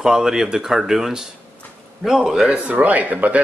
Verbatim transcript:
quality of the cardoons? No, that is right, but that